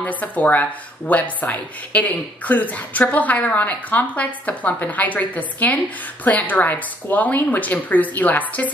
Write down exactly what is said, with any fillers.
the Sephora website. It includes triple hyaluronic complex to plump and hydrate the skin, plant-derived squalene, which improves elasticity,